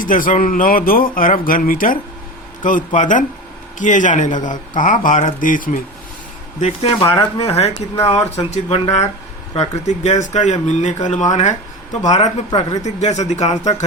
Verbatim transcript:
दशमलव दो अरब घन मीटर का उत्पादन किए जाने लगा। कहाँ? भारत देश में। देखते हैं भारत में है कितना और संचित भंडार प्राकृतिक गैस का, यह मिलने का अनुमान है। तो भारत में प्राकृतिक गैस अधिकांशतः